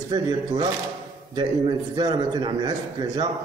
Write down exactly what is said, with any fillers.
بالنسبة ديال التراب دائما تزار ما تنعملهاش في الثلاجة.